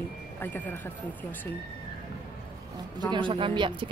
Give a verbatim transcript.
Hay que hacer ejercicio, sí. Vamos a cambiar.